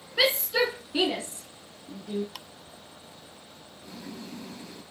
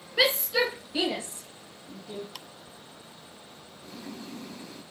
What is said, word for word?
Mister Penis. Thank you.